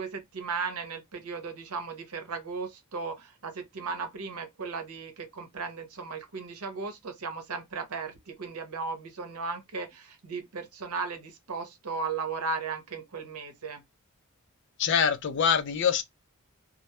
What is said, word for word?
due settimane nel periodo diciamo di Ferragosto, la settimana prima è quella di, che comprende insomma il quindici agosto, siamo sempre aperti, quindi abbiamo bisogno anche di personale disposto a lavorare anche in quel mese. Certo, guardi, io